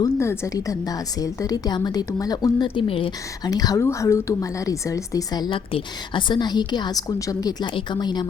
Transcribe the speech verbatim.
जरी धंदा असेल तरी त्यामध्ये तुम्हाला उन्नती मिळेल आणि हळूहळू तुम्हाला रिझल्ट्स दिसायला लागतील. असं नाही की आज कुंचम घेतला एका महिन्यामध्ये